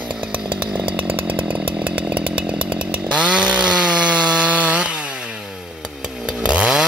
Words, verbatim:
(no speech)